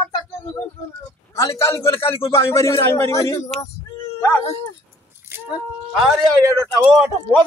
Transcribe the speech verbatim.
Kali kali kali kali kau bami bari bari bari bari. Hari hari ada tahu ada buat.